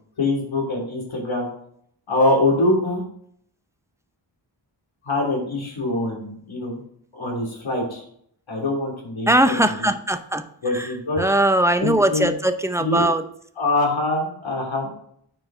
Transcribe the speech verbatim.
Facebook and Instagram. Our Odogu had an issue on, you know, on his flight. I don't want to name any name, but he got Oh, I know what you're talking injured. He, about. uh huh, uh huh.